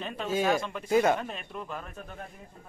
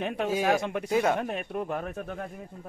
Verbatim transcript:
त्यही त संपत्ति सुन्छ नि त यत्रो घर रहेछ जग्गा जमिन सुन्छ